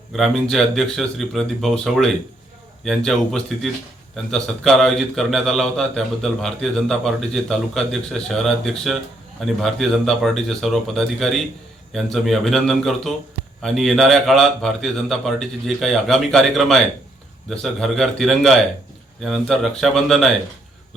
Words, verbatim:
ग्रामीणचे अध्यक्ष श्री प्रदीप भाऊ सवळे यांच्या उपस्थितीत त्यांचा सत्कार आयोजित करण्यात आला होता। त्याबद्दल भारतीय जनता पार्टीचे तालुकाध्यक्ष, शहराध्यक्ष आणि भारतीय जनता पार्टीचे सर्व पदाधिकारी यांचं मी अभिनंदन करतो। आणि येणाऱ्या काळात भारतीय जनता पार्टीचे जे काही आगामी कार्यक्रम आहेत, जसं घर घर तिरंगा आहे, त्यानंतर रक्षाबंधन आहे,